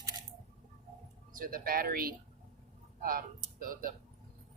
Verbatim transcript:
So the battery, um, the, the